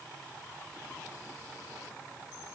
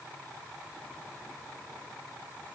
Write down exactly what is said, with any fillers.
(no speech)